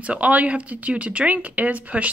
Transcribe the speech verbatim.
So all you have to do to drink is push